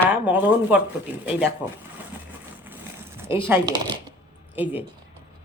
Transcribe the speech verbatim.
মদন কটকটি, এই দেখো এই সাইজে, এই যে